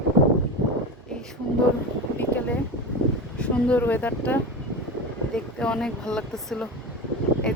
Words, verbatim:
এই সুন্দর বিকেলে সুন্দর ওয়েদারটা দেখতে অনেক ভালো লাগতেছিল। এই